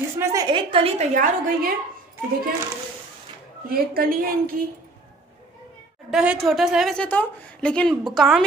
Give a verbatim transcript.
जिसमें से एक कली तैयार हो गई है। देखिए ये एक कली है इनकी। गड्ढा है छोटा सा है वैसे तो, लेकिन काम